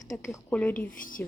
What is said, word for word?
таких кольорів всі